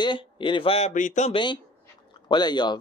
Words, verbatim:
Ele vai abrir também. Olha aí, ó.